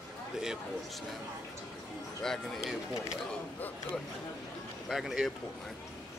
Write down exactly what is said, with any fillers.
The airport, Slim. Back in the airport, man. Back in the airport, man.